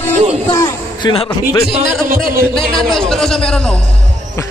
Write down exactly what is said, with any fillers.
Sinar emprit. Sinar emprit. Nenan wis terus sampe rono.